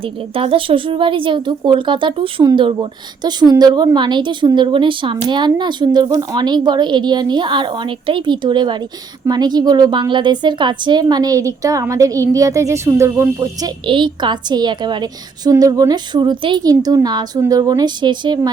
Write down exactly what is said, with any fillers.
দিলে দাদা শ্বশুরবাড়ি যেহেতু কলকাতা টু সুন্দরবন, তো সুন্দরবন মানেই তো সুন্দরবনের সামনে আর না, সুন্দরবন অনেক বড় এরিয়া নিয়ে আর অনেকটাই ভিতরে বাড়ি, মানে কি বলবো বাংলাদেশের কাছে, মানে এদিকটা আমাদের ইন্ডিয়াতে যে সুন্দরবন পড়ছে এই কাছেই একেবারে, সুন্দরবনের শুরুতেই কিন্তু না, সুন্দরবনের শেষে